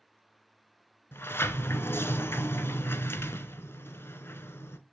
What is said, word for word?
(no speech)